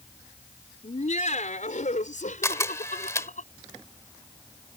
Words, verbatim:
Nie!